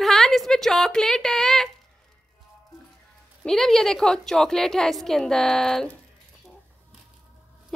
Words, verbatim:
फरहान इसमें चॉकलेट है। मीरा ये देखो चॉकलेट है इसके अंदर।